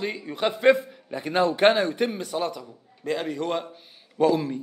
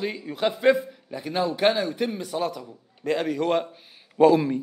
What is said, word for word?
يخفف لكنه كان يتم صلاته بأبي هو وأمي.